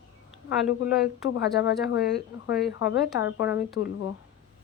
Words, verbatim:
আলুগুলো একটু ভাজা ভাজা হয়ে হয়ে হবে, তারপর আমি তুলব।